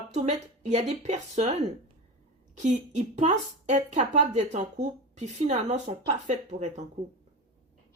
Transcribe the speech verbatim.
tout mettre, il y a des personnes qui ils pensent être capables d'être en couple, puis finalement, ne sont pas faites pour être en couple.